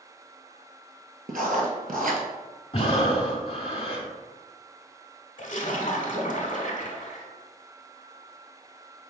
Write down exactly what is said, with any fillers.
(no speech)